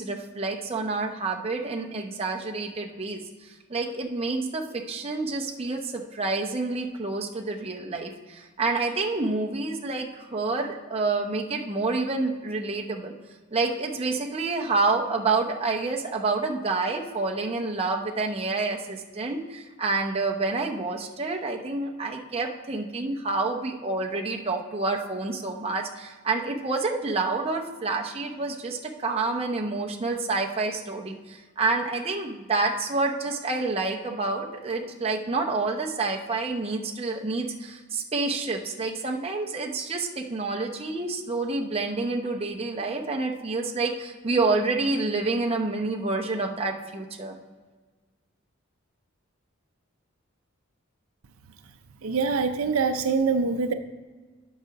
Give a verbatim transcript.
reflects on our habit in exaggerated ways. Like it makes the fiction just feel surprisingly close to the real life. And I think movies like her uh, make it more even relatable. Like it's basically how about I guess about a guy falling in love with an A I assistant. And uh, when I watched it, I think I kept thinking how we already talk to our phones so much, and it wasn't loud or flashy, it was just a calm and emotional sci-fi story. And I think that's what just I like about it. Like not all the sci-fi needs to needs spaceships. Like sometimes it's just technology slowly blending into daily life, and it feels like we already living in a mini version of that future. Yeah, I think I've seen the movie.